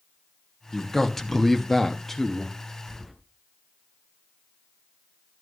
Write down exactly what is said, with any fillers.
You've got to believe that, too.